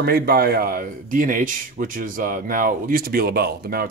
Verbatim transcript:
Made by uh, D and H, which is uh, now, well, it used to be LaBelle, but now it's